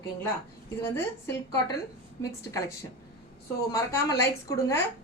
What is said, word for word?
ஓகேங்களா? இது வந்து silk cotton mixed collection. So மறக்காமல் லைக்ஸ் கொடுங்க.